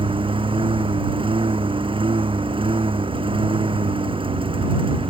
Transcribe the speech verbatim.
(no speech)